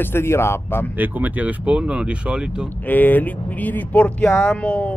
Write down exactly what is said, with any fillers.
Di rappa. E come ti rispondono di solito? E li, li riportiamo